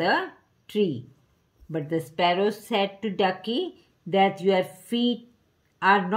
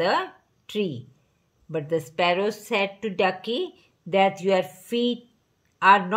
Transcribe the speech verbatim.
the tree. But the sparrow said to Ducky that your feet are